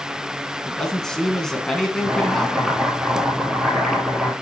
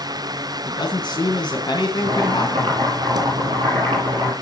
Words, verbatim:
It doesn't seem as if anything could happen.